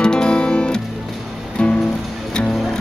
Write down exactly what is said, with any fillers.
(no speech)